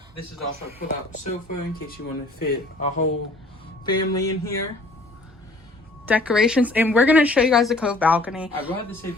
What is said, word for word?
This is also a pull-out sofa in case you want to fit a whole family in here. Decorations, and we're going to show you guys the cove balcony. I'd rather say